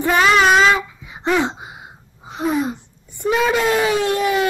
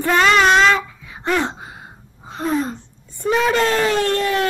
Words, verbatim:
That. Oh, oh, Smarty!